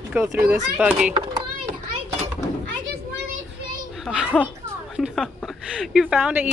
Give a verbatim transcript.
go through this buggy. I just, I just want to change my car. Oh, no. You found it.